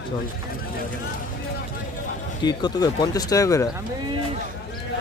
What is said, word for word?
চল টিকিট কত করে? পঞ্চাশ টাকা করে।